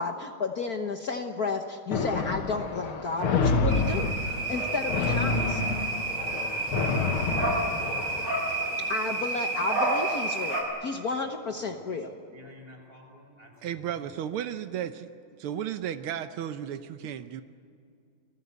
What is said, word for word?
But then in the same breath, you say, I don't blame God, but you really do, instead of being honest. I believe, I believe he's real. He's one hundred percent real. Hey, brother, so what is it that you, so what is it that God tells you that you can't do?